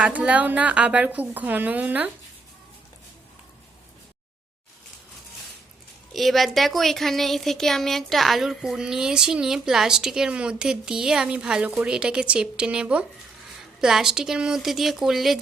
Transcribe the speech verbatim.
পাতলাও না আবার খুব ঘনও না। এবার দেখো এখানে থেকে আমি একটা আলুর পুর নিয়েছি, নিয়ে প্লাস্টিকের মধ্যে দিয়ে আমি ভালো করে এটাকে চেপটে নেব। প্লাস্টিকের মধ্যে দিয়ে করলে